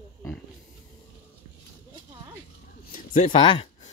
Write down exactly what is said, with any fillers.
Dễ phá. Dễ phá.